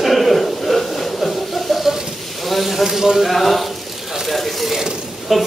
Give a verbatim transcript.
Hati-hati sini.